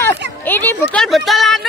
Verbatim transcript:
Ini betul-betul anu